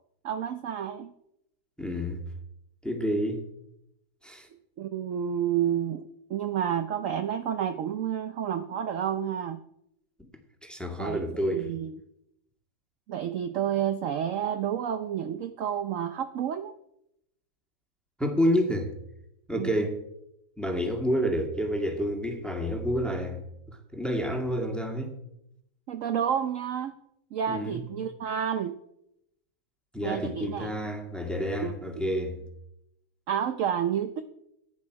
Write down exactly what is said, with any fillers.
Ông nói sai. Ừ. Tiếp đi. Ừm, nhưng mà có vẻ mấy con này cũng không làm khó được ông ha. Thì sao khó là Vậy được tôi? thì vậy thì tôi sẽ đố ông những cái câu mà hóc búa nhé. Hóc búa nhất à? Ok, Ừ. bà nghĩ hóc búa là được chứ bây giờ tôi biết bà nghĩ hóc búa là đơn giản thôi, làm sao hết. Thì tôi đố ông nhá. Da thịt Ừ. như than. Da Nghe cho thịt kỹ như nè. tha là chả đen. Ừ. Ok. Áo choàng như tuyết.